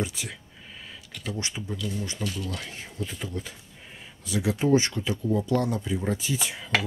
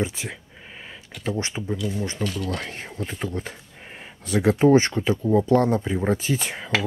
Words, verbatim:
для того, чтобы ну, можно было вот эту вот заготовочку такого плана превратить в